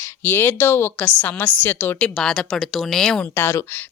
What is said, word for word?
ఏదో ఒక సమస్యతోటి బాధపడుతూనే ఉంటారు.